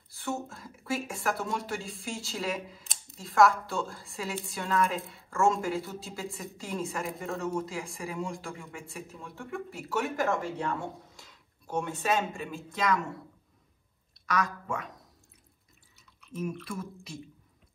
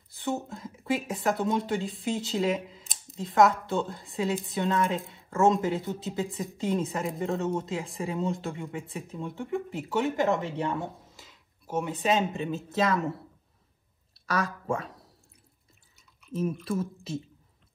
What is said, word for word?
Su, qui è stato molto difficile di fatto selezionare, rompere tutti i pezzettini, sarebbero dovuti essere molto più pezzetti molto più piccoli, però vediamo. Come sempre mettiamo acqua in tutti